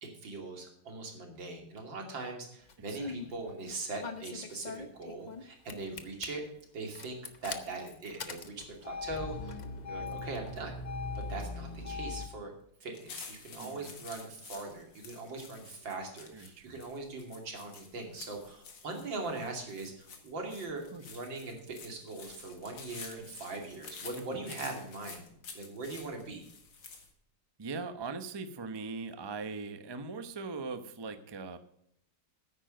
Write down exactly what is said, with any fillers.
it feels almost mundane. And a lot of times, many people, when they set On a a civic start, specific take goal one. and they reach it, they think that that is it. They've reached their plateau. They're like, okay, I'm done. But that's not the case for fitness. You can always run farther. You can always run faster. Very You can true. always do more challenging things. So one thing I want to ask you is, what are your running and fitness goals for one year and five years? What What do you have in mind? Like, where do you want to be? Yeah, honestly, for me, I am more so of like uh,